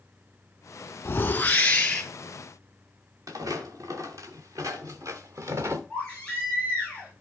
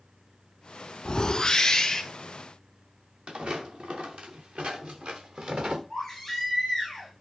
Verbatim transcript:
(no speech)